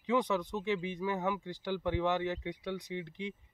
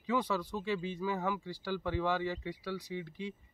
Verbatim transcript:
क्यों सरसों के बीज में हम क्रिस्टल परिवार या क्रिस्टल सीड की